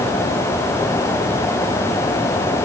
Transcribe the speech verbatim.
(no speech)